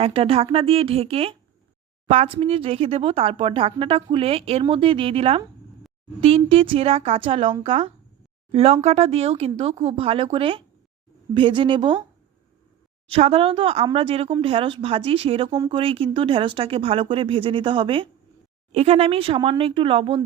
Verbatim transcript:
একটা ঢাকনা দিয়ে ঢেকে পাঁচ মিনিট রেখে দেব। তারপর ঢাকনাটা খুলে এর মধ্যে দিয়ে দিলাম তিনটি চেরা কাঁচা লঙ্কা। লঙ্কাটা দিয়েও কিন্তু খুব ভালো করে ভেজে নেব। সাধারণত আমরা যেরকম ঢ্যাঁড়স ভাজি সেই রকম করেই কিন্তু ঢ্যাঁড়সটাকে ভালো করে ভেজে নিতে হবে। এখানে আমি সামান্য একটু লবণ